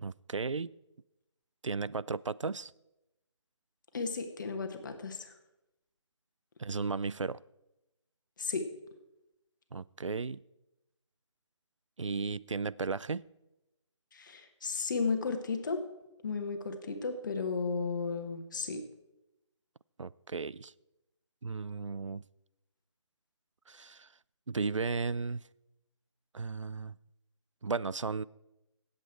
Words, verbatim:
Ok. ¿Tiene cuatro patas? Eh, sí, tiene cuatro patas. Es un mamífero. Sí, Ok. ¿Y tiene pelaje? sí, muy cortito, muy, muy cortito, pero sí. Ok. Mm, viven... ah, bueno, son...